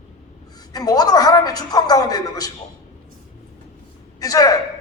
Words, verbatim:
이 모든 하나님의 주권 가운데 있는 것이고, 이제